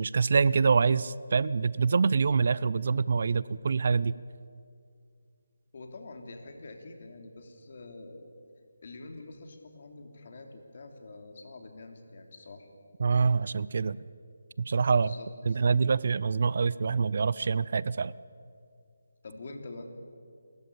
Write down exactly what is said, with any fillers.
مش كسلان كده وعايز فاهم بت- بتظبط اليوم من الاخر وبتظبط مواعيدك وكل الحاجات دي. هو طبعا دي حاجة أكيدة يعني، بس آه، اليومين دول بس عشان خاطر عندي امتحانات وبتاع، فصعب إني أنزل يعني الصراحة. اه عشان كده. بصراحه بالظبط. الامتحانات دي دلوقتي بيبقى مزنوق قوي، في الواحد ما بيعرفش يعمل حاجه فعلا. طب وأنت بقى؟